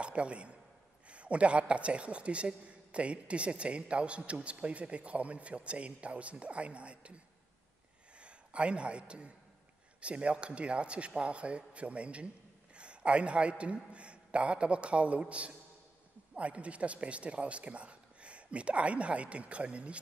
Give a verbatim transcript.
nach Berlin. Und er hat tatsächlich diese, diese zehntausend Schutzbriefe bekommen für zehntausend Einheiten. Einheiten, Sie merken die Nazisprache für Menschen. Einheiten, da hat aber Karl Lutz eigentlich das Beste draus gemacht. Mit Einheiten können nicht